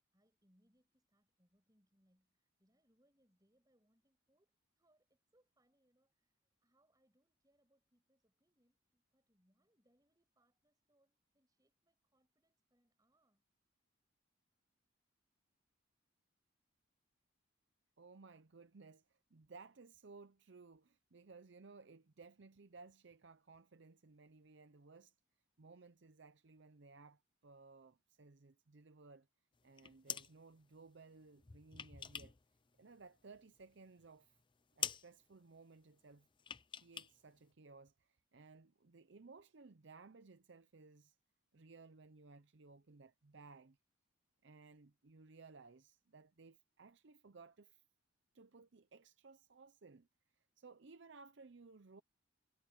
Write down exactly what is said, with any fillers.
I immediately start overthinking like, did I ruin his day by wanting food? Or it's so funny, you know, how I don't care about people's opinion, but one delivery partner's tone can shake my confidence for an hour. Oh my goodness, that is so true because you know it definitely does shake our confidence in many ways. And the worst moment is actually when the app uh, says it's delivered and there's no doorbell ringing as yet. You know, that thirty seconds of that stressful moment itself creates such a chaos. And the emotional damage itself is real when you actually open that bag and you realize that they've actually forgot to f- to put the extra sauce in. So even after you roll